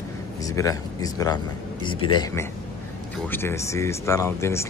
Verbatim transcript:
избирахме, избирахме, избирахме, че въобще не си станал Денис